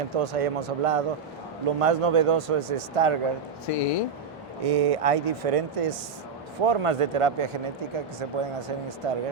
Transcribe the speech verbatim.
Entonces ahí hemos hablado. Lo más novedoso es Stargardt. Sí. Eh, hay diferentes formas de terapia genética que se pueden hacer en Stargardt.